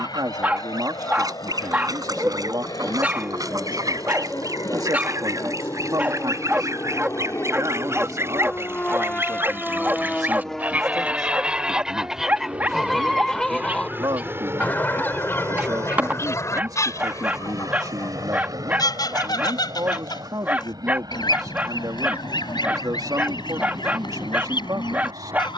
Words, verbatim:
As a remarkable companion to Sir Lachlan Metalworking Machine, a second contact, Tom Atkins. Now his art and fine weapons and modern single constraints could not. Love being the sheriff's company once was taken to lead a machine in London, and the men's hall was crowded with nobles and their women, as though some important function was in progress.